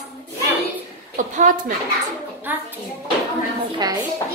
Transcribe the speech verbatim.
Apartment. Apartment. Okay.